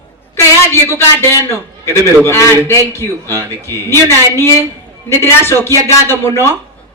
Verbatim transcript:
Kaya die gukadeno. Kende merugamire. Ah, thank you. Ah, niki. Niyo na nie. Nindiracokia ngatho muno.